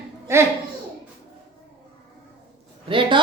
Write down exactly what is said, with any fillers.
a rate